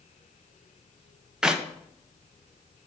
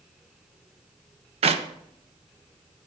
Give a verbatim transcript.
(no speech)